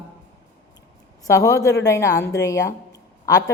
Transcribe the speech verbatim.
సహోదరుడైన ఆంద్రేయ, అతడు